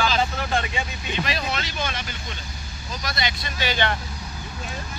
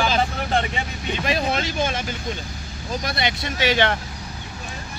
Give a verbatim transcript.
ਡਰ ਗਿਆ ਬੀਬੀ ਭਾਈ, ਹੌਲੀ ਬੋਲ ਆ ਬਿਲਕੁਲ, ਉਹ ਬਸ ਐਕਸ਼ਨ ਤੇਜ਼ ਆ।